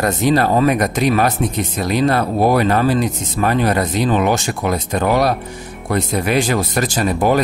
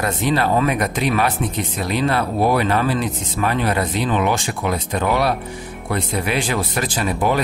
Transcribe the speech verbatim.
Razina omega tri masnih kiselina u ovoj namirnici smanjuje razinu lošeg kolesterola koji se veže uz srčane bolesti